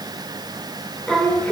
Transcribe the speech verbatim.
(no speech)